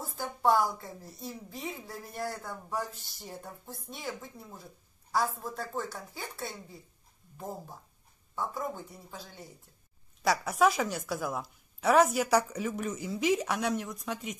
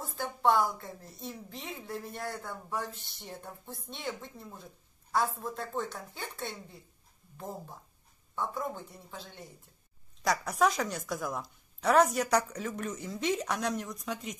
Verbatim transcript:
просто палками. Имбирь для меня это вообще, это вкуснее быть не может. А с вот такой конфеткой имбирь бомба. Попробуйте, не пожалеете. Так, а Саша мне сказала, раз я так люблю имбирь, она мне вот смотрите,